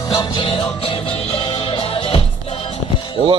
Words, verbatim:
No quiero que me lleve al extranjero.